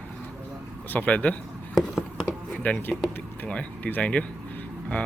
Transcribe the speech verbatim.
soft leather dan kita tengok eh design dia. Uh,